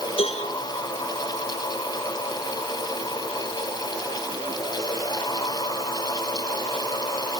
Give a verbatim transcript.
(no speech)